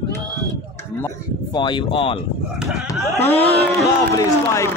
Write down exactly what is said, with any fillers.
Five all. Lovely strike.